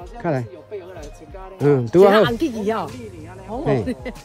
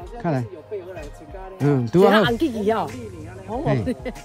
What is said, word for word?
看来，嗯，拄啊好。红弟弟哦，哎，